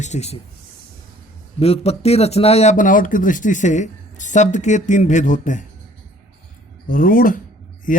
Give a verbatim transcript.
दृष्टि से व्युत्पत्ति, रचना या बनावट की दृष्टि से शब्द के तीन भेद होते हैं, रूढ़